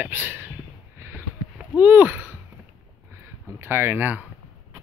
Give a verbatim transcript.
Woo! I'm tired now.